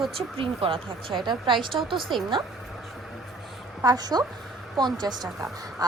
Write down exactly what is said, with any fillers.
হচ্ছে প্রিন্ট করা থাকছে। এটার প্রাইসটাও তো সেম না, পাঁচশো পঞ্চাশ টাকা।